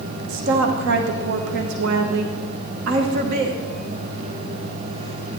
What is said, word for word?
"Stop," cried the poor prince wildly. "I forbid."